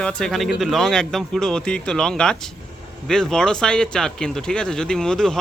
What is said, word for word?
আচ্ছা এখানে কিন্তু লং একদম পুরো অতিরিক্ত লং গাছ, বেশ বড় সাইজের চাক কিন্তু, ঠিক আছে। যদি মধু